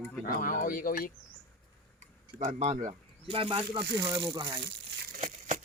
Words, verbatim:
เอาเอาเอาอีกเอาอีกที่บ้านบ้านเลยที่บ้านบ้านก็ต้องพี่เฮยโมกระหาย